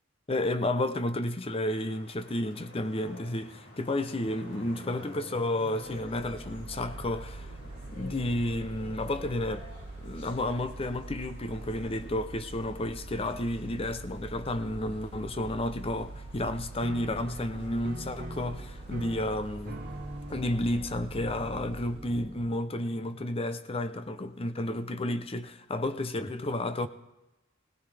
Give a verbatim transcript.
È, è a volte molto difficile in certi, in certi ambienti, sì. Che poi sì, mm, soprattutto in questo, sì, nel metal c'è un sacco di... mm, a volte viene... A, mo- a molte- a molti gruppi comunque viene detto che sono poi schierati di destra, ma in realtà non, non- non lo sono, no? Tipo i Rammstein, i Rammstein in un sacco di, um, di blitz anche a gruppi molto di, molto di destra, intendo, intendo gruppi politici, a volte si è ritrovato.